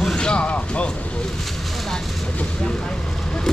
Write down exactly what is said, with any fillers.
好。